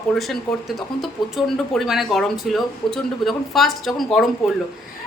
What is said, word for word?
operation করতে, তখন তো প্রচণ্ড পরিমাণে গরম ছিল, প্রচণ্ড, যখন ফার্স্ট যখন গরম পড়লো